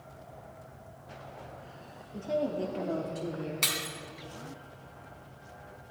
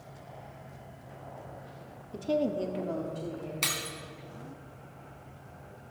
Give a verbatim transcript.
You take an interval of two years.